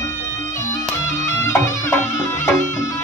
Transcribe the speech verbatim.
(no speech)